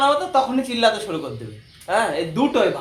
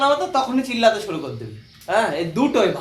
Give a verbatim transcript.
তখনই চিল্লাতে শুরু করে দেবে। হ্যাঁ, এই দুটোই